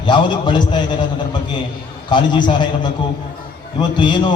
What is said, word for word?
ಯಾವುದಕ್ಕೆ ಬಳಸ್ತಾ ಇದ್ದಾರೆ ಅನ್ನೋದ್ರ ಬಗ್ಗೆ ಕಾಳಜಿ ಸಹ ಇರಬೇಕು. ಇವತ್ತು ಏನು